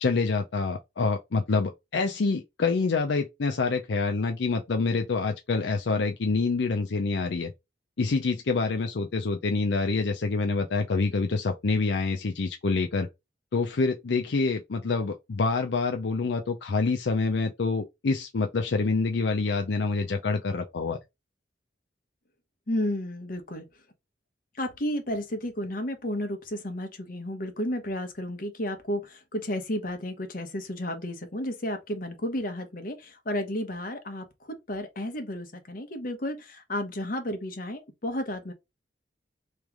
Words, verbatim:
चले जाता अ, मतलब ऐसी कई ज़्यादा इतने सारे ख़्याल ना कि मतलब मेरे तो आजकल ऐसा हो रहा है कि नींद भी ढंग से नहीं आ रही है। इसी चीज़ के बारे में सोते-सोते नींद आ रही है, जैसा कि मैंने बताया कभी-कभी तो सपने भी आए हैं इसी चीज़ को लेकर। तो फिर देखिए मतलब बार-बार बोलूँगा तो खाली समय में तो इस मतलब शर्मिंदगी वाली याद ने ना मुझे जकड़ कर रखा हुआ है। हुँ, बिल्कुल। आपकी परिस्थिति को ना मैं पूर्ण रूप से समझ चुकी हूँ। बिल्कुल, मैं प्रयास करूँगी कि आपको कुछ ऐसी बातें, कुछ ऐसे सुझाव दे सकूँ जिससे आपके मन को भी राहत मिले और अगली बार आप खुद पर ऐसे भरोसा करें कि बिल्कुल आप जहाँ पर भी जाएँ बहुत आत्म